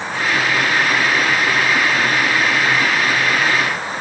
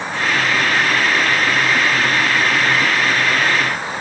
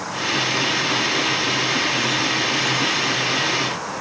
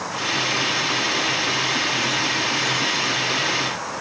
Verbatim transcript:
(no speech)